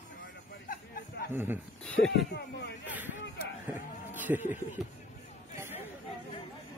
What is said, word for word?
Senhora Aparecida. Que... Mamãe, ajuda! Que...